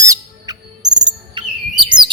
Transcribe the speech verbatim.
(no speech)